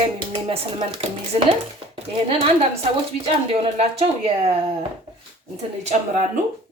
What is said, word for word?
የሚመስል መልክ የሚይዝልን ይሄንን አንዳንድ ሰዎች ቢጫ እንዲሆንላቸው የ እንትን ይጨምራሉ።